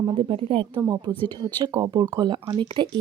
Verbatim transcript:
আমাদের বাড়ির একদম অপোজিটে হচ্ছে কবরখোলা। অনেকটা